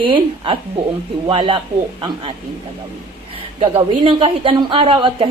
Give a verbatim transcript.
at buong tiwala po ang ating gagawin. Gagawin ng kahit anong araw at kahit